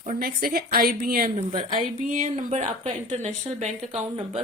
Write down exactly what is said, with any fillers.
और नेक्स्ट देखें आई B N number. आई B N number आपका इंटरनेशनल बैंक अकाउंट नंबर